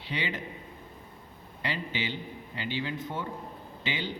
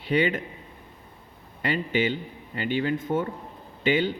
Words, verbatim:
head and tail, and even for tail